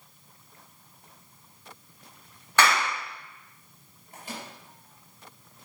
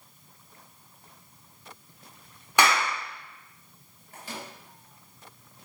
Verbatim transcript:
(no speech)